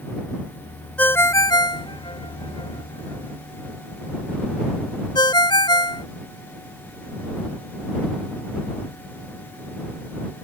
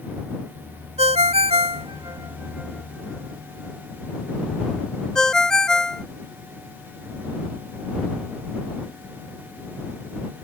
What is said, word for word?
(no speech)